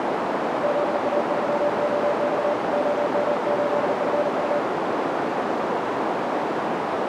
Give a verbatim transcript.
(no speech)